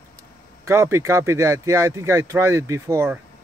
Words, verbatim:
Copy, copy that. Yeah, I think I tried it before.